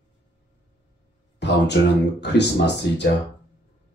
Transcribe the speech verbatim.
다음 주는 크리스마스이자